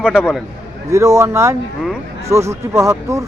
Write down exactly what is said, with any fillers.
নাম্বারটা বলেন। Zero one nine চৌষট্টি বাহাত্তর